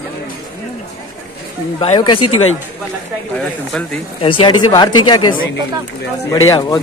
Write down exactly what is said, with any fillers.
Bio कैसी थी भाई? बायो सिंपल थी। एनसीईआरटी से बाहर थी क्या? कैसी? बढ़िया।